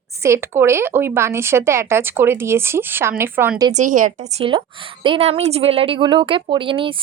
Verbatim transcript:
Set করে ওই বানের সাথে অ্যাটাচ করে দিয়েছি সামনে ফ্রন্টে যেই হেয়ারটা ছিল। দেন আমি জুয়েলারিগুলো ওকে পরিয়ে নিয়েছি।